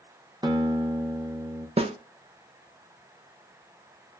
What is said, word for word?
(no speech)